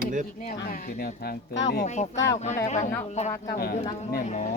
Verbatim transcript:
เป็นอีกแนวทางคือแนวทางตัวเลขเก้าหกหกเก้าก็แล้วกันเนาะเพราะว่าเก้าอยู่หลักหน่วย